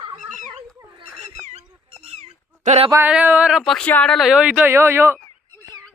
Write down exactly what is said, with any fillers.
तर पक्षी आढळलो यो इथं यो यो